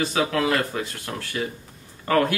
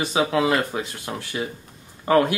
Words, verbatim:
this up on Netflix or some shit. Oh, he